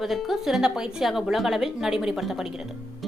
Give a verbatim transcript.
சிறந்த பயிற்சியாக உலக அளவில் நடைமுறைப்படுத்தப்படுகிறது.